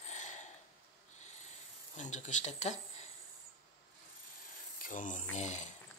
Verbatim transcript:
만져보시랄까? 교문에